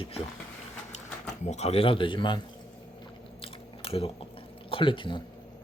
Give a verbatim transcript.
보십시오. 뭐 가게가 되지만 그래도 퀄리티는